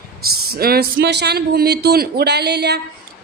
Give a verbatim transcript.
स्मशानभूमीतून उडालेल्या